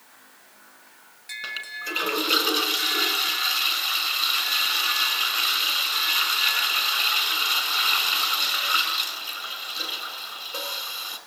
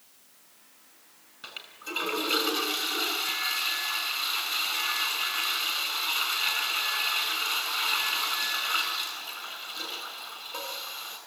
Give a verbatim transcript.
(no speech)